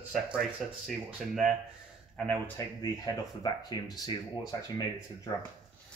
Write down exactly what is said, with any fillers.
separator to see what's in there, and then we'll take the head off the vacuum to see what's actually made it to the drum.